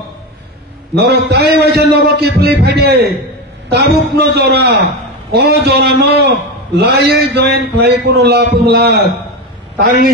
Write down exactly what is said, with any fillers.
Norok tai wajan norok kipli phade tabuk no jora o jora no laye join klai kuno la pungla tangi